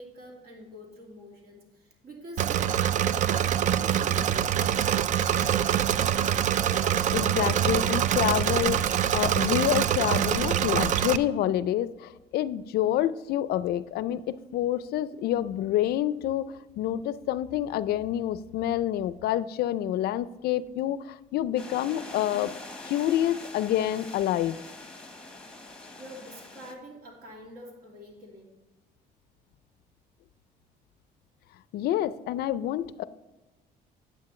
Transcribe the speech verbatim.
wake up and go through motions because Exactly, we travel, uh, we have traveled, not luxury holidays. It jolts you awake. I mean, it forces your brain to notice something again, new smell, new culture, new landscape. You you become uh, curious again, alive. you're describing a kind of awakening. Yes, and I want